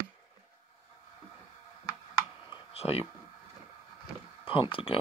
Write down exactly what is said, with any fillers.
So you pump the gun.